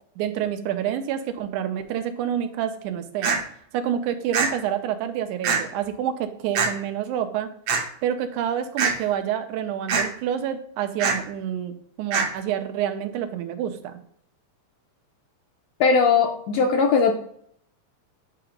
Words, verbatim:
dentro de mis preferencias que comprarme tres económicas que no estén. O sea, como que quiero empezar a tratar de hacer eso, así como que quede con menos ropa, pero que cada vez como que vaya renovando el closet hacia, um, como hacia realmente lo que a mí me gusta. Pero yo creo que eso